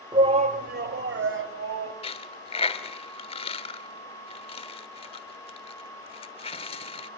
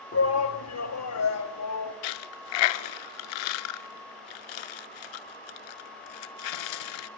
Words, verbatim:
(no speech)